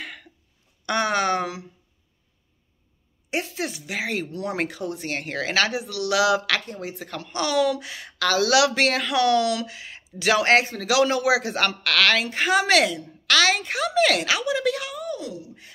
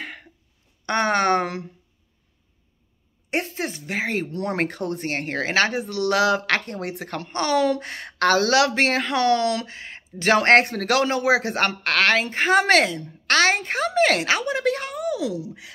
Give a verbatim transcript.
Um, it's just very warm and cozy in here. And I just love, I can't wait to come home. I love being home. Don't ask me to go nowhere because I'm, I ain't coming. I ain't coming. I want to be home.